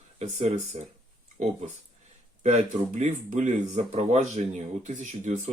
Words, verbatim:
С Р С Р. Опис. п'ять рублів були запроваджені у тисяча дев'ятсот